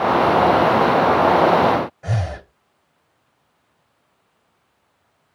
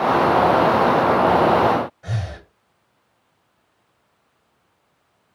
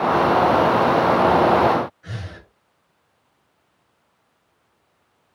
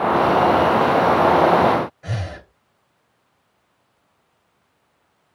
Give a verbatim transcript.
(no speech)